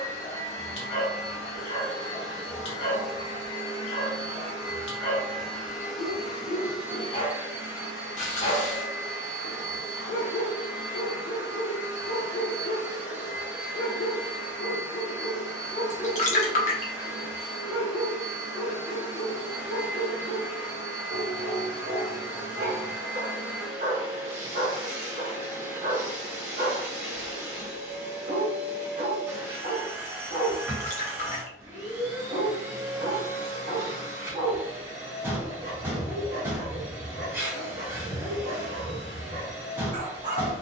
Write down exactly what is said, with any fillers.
(no speech)